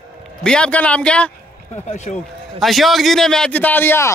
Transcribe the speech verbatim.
भैया आपका नाम क्या? अशोक। अशोक जी ने मैच जिता दिया।